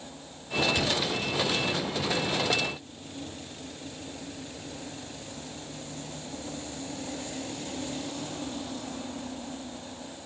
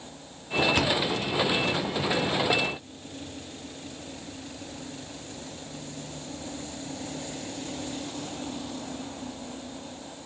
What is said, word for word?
(no speech)